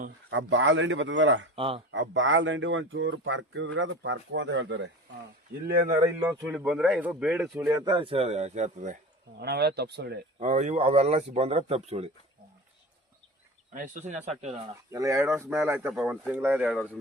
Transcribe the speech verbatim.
ಆ ಬಾಲ್ ದಂಡಿ ಬರ್ತದಲ್ಲ ಆ ಬಾಲ್ ದಂಡಿ ಒಂಚೂರು ಪರ್ಕಿದ್ರೆ ಅದು ಪರ್ಕು ಅಂತ ಹೇಳ್ತಾರೆ. ಇಲ್ಲೇನಾರ ಇಲ್ಲೊಂದ್ ಸುಳಿ ಬಂದ್ರೆ ಇದು ಬೇಡ ಸುಳಿ ಅಂತ ಸೇರ್ತದೆ. ತಪ್ಪು ಸುಳಿ ಇವು ಅವೆಲ್ಲ ಬಂದ್ರೆ ತಪ್ಪು ಸುಳಿ. ಎಲ್ಲ ಎರಡು ವರ್ಷ ಮೇಲೆ ಆಯ್ತಪ್ಪ, ಒಂದ್ ತಿಂಗಳ ಎರಡು ವರ್ಷ